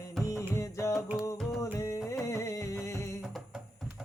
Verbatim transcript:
নিয়ে যাব বলে